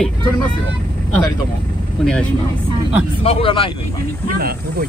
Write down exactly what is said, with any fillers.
撮りますよ、ふたりとも。お願いします。スマホがないの今。今動いて